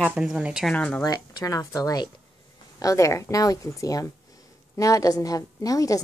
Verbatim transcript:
happens when I turn on the light, turn off the light. Oh, there. Now we can see him. Now it doesn't have, now he doesn't